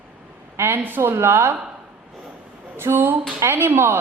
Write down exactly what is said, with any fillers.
and so love to animals.